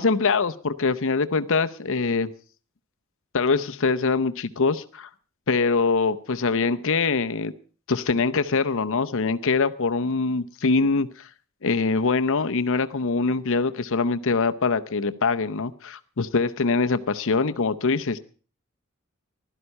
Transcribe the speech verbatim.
empleados, porque al final de cuentas, eh, tal vez ustedes eran muy chicos, pero pues sabían que pues tenían que hacerlo, ¿no? Sabían que era por un fin eh, bueno y no era como un empleado que solamente va para que le paguen, ¿no? Ustedes tenían esa pasión y como tú dices,